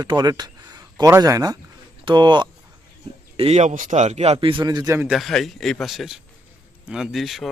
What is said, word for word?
Toilet করা যায় না। তো এই অবস্থা আর কি। আর পিছনে যদি আমি দেখাই এই পাশের দৃশ্য